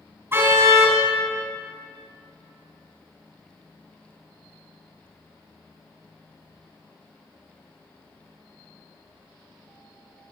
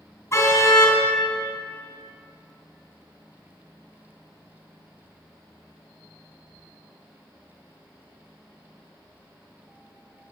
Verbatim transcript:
(no speech)